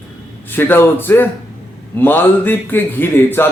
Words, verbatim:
সেটা হচ্ছে মালদ্বীপকে ঘিরে